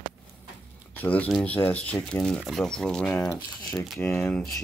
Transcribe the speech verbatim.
So this one says chicken, Buffalo Ranch, chicken,